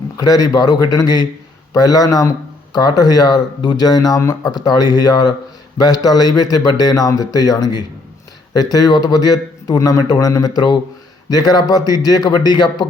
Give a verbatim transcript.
ਖਿਡਾਰੀ ਬਾਹਰੋਂ ਖੇਡਣਗੇ। ਪਹਿਲਾ ਇਨਾਮ ਇਕਾਹਠ ਹਜ਼ਾਰ, ਦੂਜਾ ਇਨਾਮ ਇਕਤਾਲੀ ਹਜ਼ਾਰ। ਬੈਸਟਾਂ ਲਈ ਵੀ ਇੱਥੇ ਵੱਡੇ ਇਨਾਮ ਦਿੱਤੇ ਜਾਣਗੇ। ਇੱਥੇ ਵੀ ਬਹੁਤ ਵਧੀਆ ਟੂਰਨਾਮੈਂਟ ਹੋਣੇ ਨੇ ਮਿੱਤਰੋ। ਜੇਕਰ ਆਪਾਂ ਤੀਜੇ ਕਬੱਡੀ ਕੱਪ